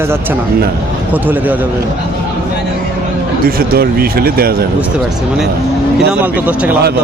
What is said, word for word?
যাচ্ছে না না কত হলে দেওয়া যাবে? দুশো দশ বিশ হলে দেওয়া যাবে। বুঝতে পারছি, মানে কিনা মাল তো দশ টাকা লাভ